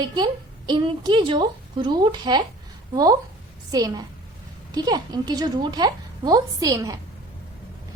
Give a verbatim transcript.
लेकिन इनकी जो रूट है वो सेम है। ठीक है, इनकी जो रूट है वो सेम है।